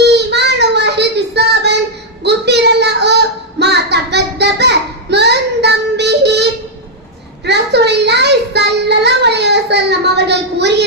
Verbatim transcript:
إيمانا واحتسابا غفر له ما تقدم من ذنبه. ரசூலுல்லாஹி ஸல்லல்லாஹு அலைஹி வஸல்லம் அவர்கள் கூறிய